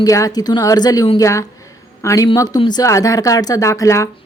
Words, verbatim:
घ्या, तिथून अर्ज लिहून घ्या आणि मग तुमचं आधार कार्डचा दाखला